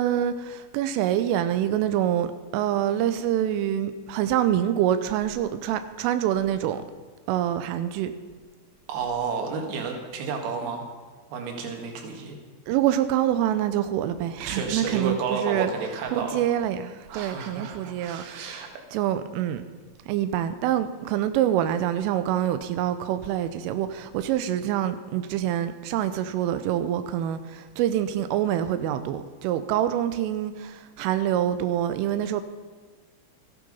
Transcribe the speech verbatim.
嗯，跟谁演了一个那种呃，类似于很像民国穿束穿穿着的那种呃韩剧。哦，那演的评价高吗？我还没真没注意。如果说高的话，那就火了呗。确实，那肯定就是扑街了呀。对，肯定扑街了。就嗯。一般，但可能对我来讲，就像我刚刚有提到 Coldplay 这些，我我确实像你之前上一次说的，就我可能最近听欧美的会比较多，就高中听韩流多，因为那时候